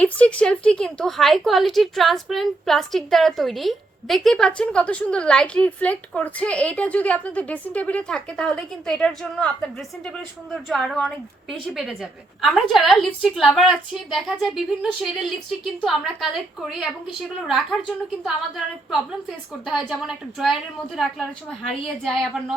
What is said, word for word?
Lipstick শেলফটি কিন্তু high কোয়ালিটির transparent plastic দ্বারা তৈরি। দেখতেই পাচ্ছেন কত সুন্দর লাইট রিফ্লেক্ট করছে। এইটা যদি আপনাদের ড্রেসিং টেবিলে থাকে তাহলে কিন্তু এটার জন্য আপনার ড্রেসিং টেবিলের সৌন্দর্য আরো অনেক বেশি বেড়ে যাবে। আমরা যারা লিপস্টিক লাভার আছি, দেখা যায় বিভিন্ন শেডের লিপস্টিক কিন্তু আমরা কালেক্ট করি এবং কি সেগুলো রাখার জন্য কিন্তু আমাদের অনেক প্রবলেম ফেস করতে হয়। যেমন একটা ড্রয়ারের মধ্যে রাখলে অনেক সময় হারিয়ে যায়, আবার